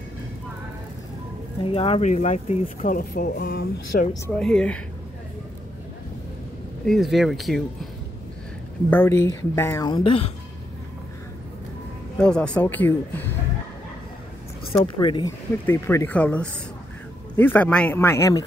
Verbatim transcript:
And y'all really like these colorful um, shirts right here. These very cute. Birdie bound. Those are so cute. So pretty. Look at these pretty colors. These are my Miami